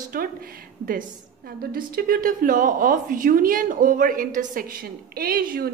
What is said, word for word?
understood this. Now the distributive law of union over intersection. A union